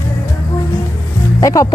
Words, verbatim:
ไอ้พอ